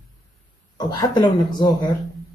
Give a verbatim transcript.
أو حتى لو إنك ظاهر